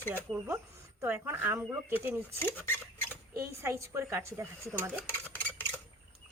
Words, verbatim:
Share করব। তো এখন আমগুলো কেটে নিচ্ছি, এই সাইজ করে কাটছি, দেখাচ্ছি তোমাদের।